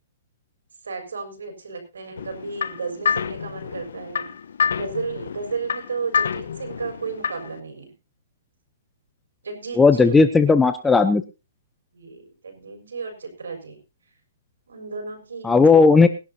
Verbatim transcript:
Sad songs भी अच्छे लगते हैं, कभी गज़लें सुनने का मन करता है। गज़ल गज़ल में तो जगजीत सिंह का कोई मुकाबला नहीं है। जगजीत वो जी जगजीत सिंह तो मास्टर आदमी थे। जी, जगजीत जी और चित्रा जी, उन दोनों की हाँ वो उन्हें